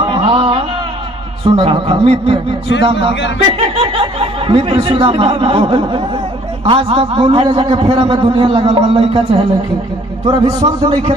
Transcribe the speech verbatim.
हाँ सुना मित्र सुदामा मित्र सुदामा आज तक गोलू राजा के फेरा में दुनिया लगल लड़का चाहे लड़की तोरा भी शब्द नहीं